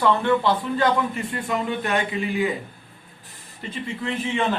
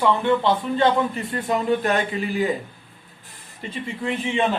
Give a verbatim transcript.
Sound wave पासून जी आपण तिसरी साऊंड वेव्ह तयार केलेली आहे त्याची फ्रिक्वेन्सी एन आहे.